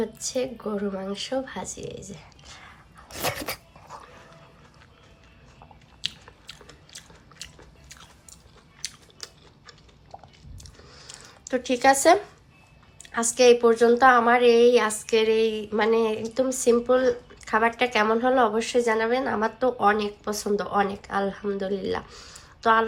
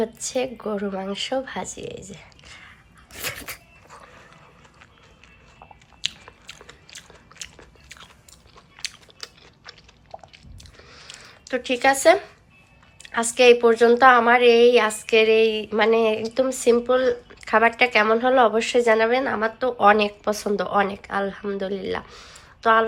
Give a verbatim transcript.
হচ্ছে গরু মাংস ভাজি। এই যে তো ঠিক আছে, আজকে এই পর্যন্ত। আমার এই আজকের এই মানে একদম সিম্পল খাবারটা কেমন হলো অবশ্যই জানাবেন। আমার তো অনেক পছন্দ, অনেক, আলহামদুলিল্লাহ। তো